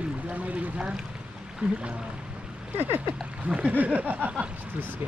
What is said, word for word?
Diyan may bigasan? Just